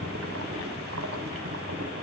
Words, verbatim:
(no speech)